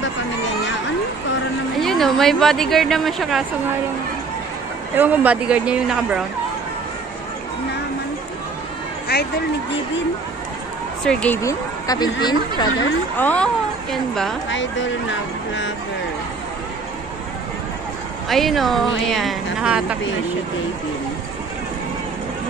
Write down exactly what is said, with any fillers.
Pamilya niya. Ano? Para naman. Ayun o, may bodyguard naman siya kaso nga lang. Ewan kong bodyguard niya yung naka-brown. Naman. Idol ni Gavin. Sir Gavin? Kapinpin? Uh-huh. Brothers? Uh-huh. Oh, yan ba? Idol na vlogger. Ayun o, ayan. Nakatak na siya. Gavin.